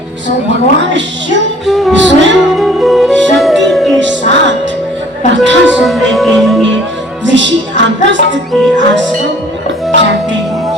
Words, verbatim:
सो भगवान शिव स्वयं सती के साथ कथा सुनने के लिए ऋषि अगस्त के आश्रम जाते हैं।